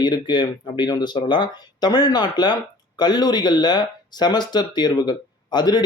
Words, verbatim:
இருக்கு அப்படின்னு வந்து சொல்லலாம். தமிழ்நாட்டில் கல்லூரிகளில் செமஸ்டர் தேர்வுகள் அதிரடி